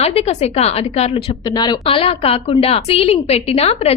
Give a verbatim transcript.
ఆర్థిక శాఖ అధికారులు చెప్తున్నారు. అలా కాకుండా సీలింగ్ పెట్టినా